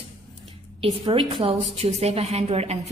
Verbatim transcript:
is very close to seven hundred